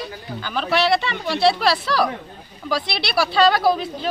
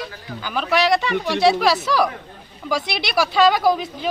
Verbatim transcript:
आमर कहया कथा पंचायत को आस बसिक कथा